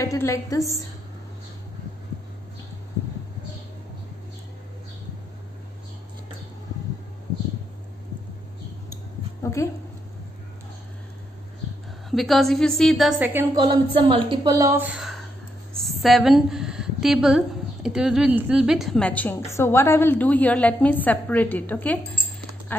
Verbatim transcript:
Write it like this. Okay, because if you see the second column, it's a multiple of seven table, it will be a little bit matching. So what I will do here, let me separate it. Okay,